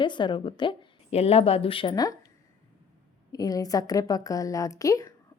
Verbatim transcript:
ಸರೋಗುತ್ತೆ. ಎಲ್ಲ ಬಾದುಷಾನ ಇಲ್ಲಿ ಸಕ್ಕರೆ ಪಾಕಲ್ಲಿ ಹಾಕಿ